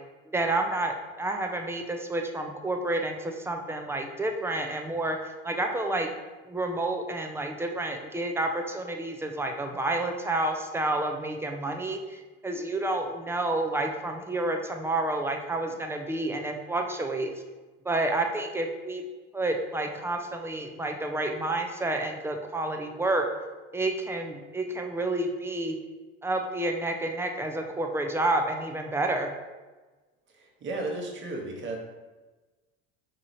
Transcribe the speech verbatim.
that I'm not I haven't made the switch from corporate into something like different and more like I feel like remote and like different gig opportunities is like a volatile style of making money because you don't know like from here or tomorrow like how it's gonna be and it fluctuates. But I think if we put like constantly like the right mindset and good quality work, it can it can really be up there neck and neck as a corporate job and even better. Yeah, that is true because